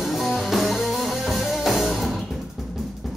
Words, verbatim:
(no speech)